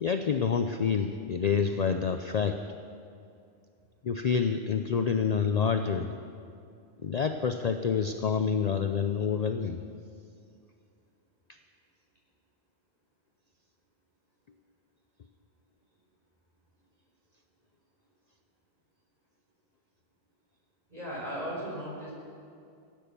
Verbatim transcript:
Yet we don't feel erased by the fact you feel included in a larger. That perspective is calming rather than overwhelming. Yeah, I also noticed